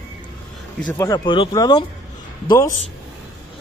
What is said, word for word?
Y se pasa por el otro lado. Dos.